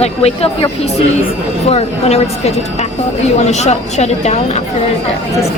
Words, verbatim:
Like wake up your P Cs for whenever it's scheduled to back up. You want to shut shut it down after this.